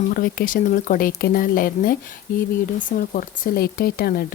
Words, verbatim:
Summer vacation നമ്മൾ കൊടൈക്കനാലിലായിരുന്നു. ഈ videos നമ്മൾ കുറച്ച് ലേറ്റായിട്ടാണ്